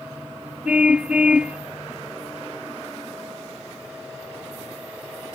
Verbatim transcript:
(no speech)